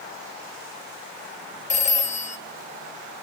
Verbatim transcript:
(no speech)